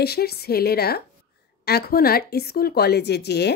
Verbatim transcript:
দেশের ছেলেরা এখন আর স্কুল কলেজে যেয়ে